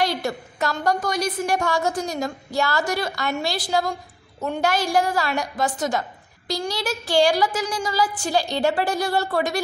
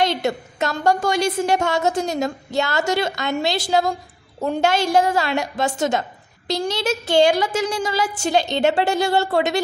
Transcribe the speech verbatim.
ായിട്ടും കമ്പം പോലീസിന്റെ ഭാഗത്തു നിന്നും യാതൊരു അന്വേഷണവും ഉണ്ടായില്ലെന്നതാണ് വസ്തുത. പിന്നീട് കേരളത്തിൽ നിന്നുള്ള ചില ഇടപെടലുകൾക്കൊടുവിൽ